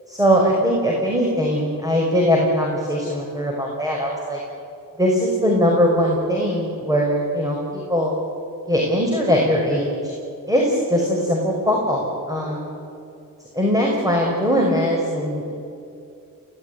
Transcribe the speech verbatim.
So, I think if anything, I did have a conversation with her about that. I was like, "This is the number one thing where, you know, people get injured at your age. It's just a simple fall." Um, and that's why I'm doing this and